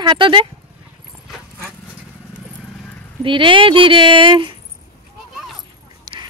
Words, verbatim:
हाथ दे धीरे धीरे